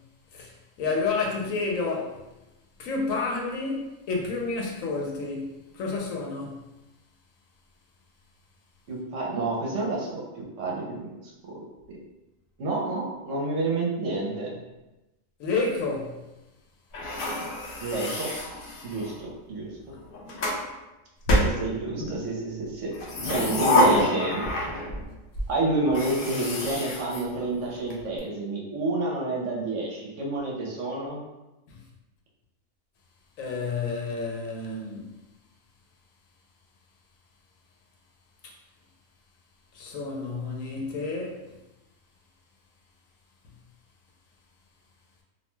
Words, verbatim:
E allora ti chiedo, più parli e più mi ascolti, cosa sono? Più parli? No, questa non la so, più parli, più mi ascolti. No, no, non mi viene in mente niente. L'eco. L'eco, giusto, giusto. Questo è giusto, sì, sì, sì, sì. Senti, invece, hai due monete che fanno trenta centesimi, una non è da dieci, che monete sono? Ehm, sono monete